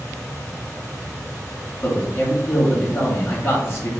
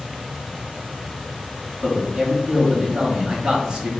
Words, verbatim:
Oh, every field of economy, I got the speaker.